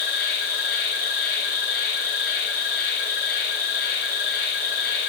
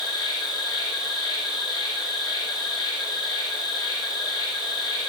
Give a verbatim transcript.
(no speech)